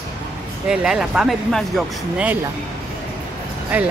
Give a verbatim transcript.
Έλα, έλα, πάμε πριν μας διώξουν, έλα.